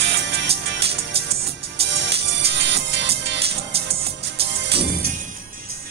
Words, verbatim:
(no speech)